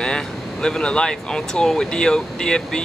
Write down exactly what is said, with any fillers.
Man, living a life on tour with D F B.